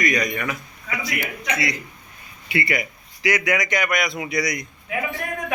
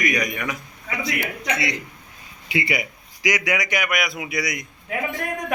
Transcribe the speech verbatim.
ਵੀ ਆ ਜੀ ਹਨਾ ਠੀਕ ਠੀਕ ਹੈ। ਤੇ ਦਿਨ ਕਿਆ ਪਿਆ ਸੂਣ ਜਿਹਦੇ ਜੀ? ਦਿਨ ਵੀਰੇ